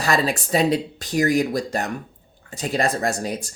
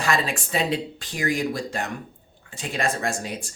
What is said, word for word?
had an extended period with them, take it as it resonates,